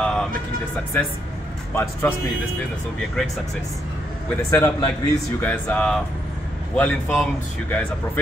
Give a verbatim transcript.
uh, making it a success. But trust me, this business will be a great success. With a setup like this, you guys are well informed, you guys are professional.